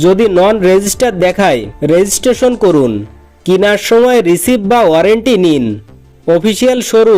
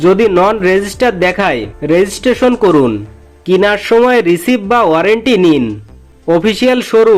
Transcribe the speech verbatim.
যদি নন রেজিস্টার দেখায় রেজিস্ট্রেশন করুন। কেনার সময় রিসিপ্ট বা ওয়ারেন্টি নিন। Official showroom